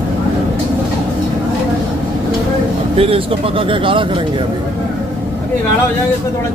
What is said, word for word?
फिर इसको पका के गाढ़ा करेंगे। अभी अभी गाढ़ा हो जाएगा इसमें थोड़ा